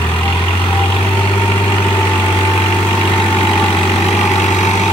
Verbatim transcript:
(no speech)